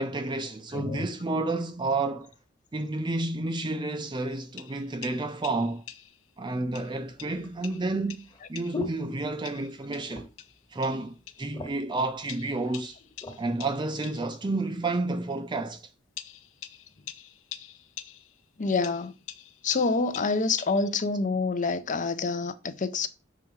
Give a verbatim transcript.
integration. So these models are initi- initialized with data form and the earthquake, and then use the real-time information from DART and other sensors to refine the forecast. Yeah. So I just also know like uh, the effects